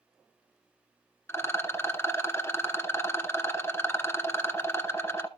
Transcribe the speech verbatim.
(no speech)